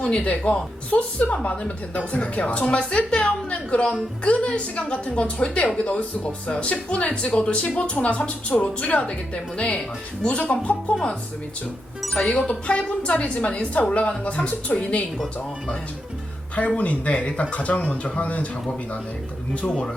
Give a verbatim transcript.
이 되건 소스만 많으면 된다고 생각해요. 네, 정말 쓸데없는 그런 끄는 시간 같은 건 절대 여기 넣을 수가 없어요. 십 분을 찍어도 십오 초나 삼십 초로 줄여야 되기 때문에 맞아. 무조건 퍼포먼스 위주. 자, 이것도 팔 분짜리지만 인스타에 올라가는 건 삼십 초 이내인 거죠. 맞죠. 네. 팔 분인데 일단 가장 먼저 하는 작업이 나는 일단 음소거를